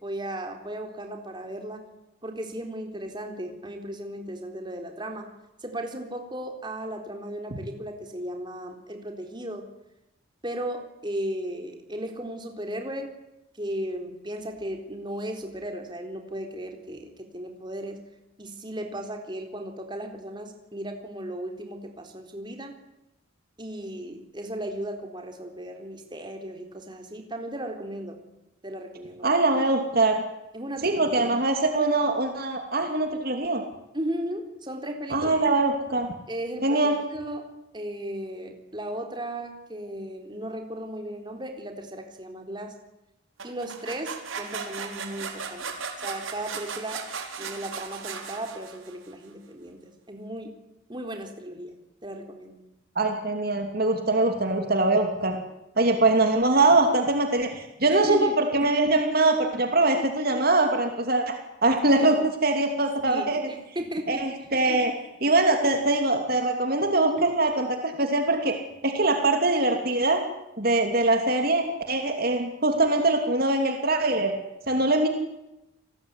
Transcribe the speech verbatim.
Voy a, voy a buscarla para verla, porque sí es muy interesante. A mí me pareció muy interesante lo de la trama. Se parece un poco a la trama de una película que se llama El Protegido, pero eh, él es como un superhéroe que piensa que no es superhéroe, o sea, él no puede creer que, que tiene poderes, y sí le pasa que él cuando toca a las personas mira como lo último que pasó en su vida, y eso le ayuda como a resolver misterios y cosas así. También te lo recomiendo, te lo recomiendo. Ah, la voy a buscar. Es una sí, porque además va a ser una, una, ah, es una trilogía. Uh-huh. Son tres películas. Ah, la voy a buscar. Eh, Genial. Eh, la otra que no recuerdo muy bien el nombre, y la tercera que se llama Glass. Y los tres son también muy importantes. O sea, cada película tiene la trama conectada, pero son películas independientes. Es muy, muy buena esta trilogía, te la recomiendo. Ay, genial. Me gusta, me gusta, me gusta, la voy a buscar. Oye, pues nos hemos dado bastante material. Yo no supe por qué me habías llamado, porque yo aproveché tu llamada para empezar a hablar en serio otra vez. Este, y bueno, te, te digo, te recomiendo que busques la de Contacto Especial, porque es que la parte divertida de, de la serie es, es justamente lo que uno ve en el tráiler. O sea, no le